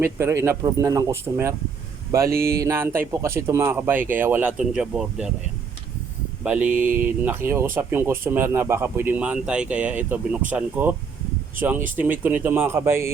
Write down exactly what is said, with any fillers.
pero in-approve na ng customer. Bali, naantay po kasi ito mga kabay, kaya wala itong job order. Ayan. Bali, nakiusap yung customer na baka pwedeng maantay, kaya ito binuksan ko. So, ang estimate ko nito mga kabay